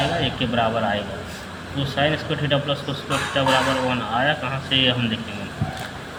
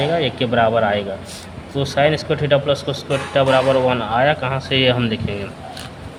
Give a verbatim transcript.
आएगा, एक के बराबर आएगा। तो sine square theta plus cos square theta बराबर वन आया कहाँ से, ये हम देखेंगे।